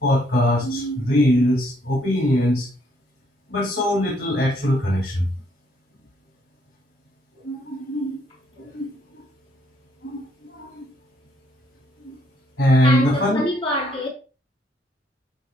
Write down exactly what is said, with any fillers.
podcasts, reels, opinions, but so little actual connection. And the And the fun funny part is,